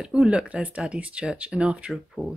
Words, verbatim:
Oh look, there's Daddy's church, and after a pause.